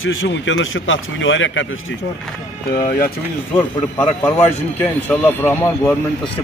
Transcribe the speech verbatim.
वनस तथ वारिया कैपेसिटी तो ये वन जोर फुट फर्क परवाह क्या इंशाल्लाह रहमान गवर्नमेंट